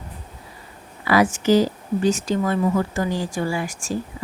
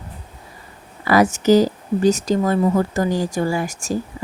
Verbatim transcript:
আজকে বৃষ্টিময় মুহূর্ত নিয়ে চলে আসছি।